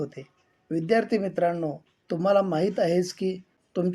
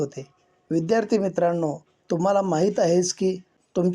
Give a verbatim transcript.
होते. विद्यार्थी मित्रांनो, तुम्हाला माहीत आहेच की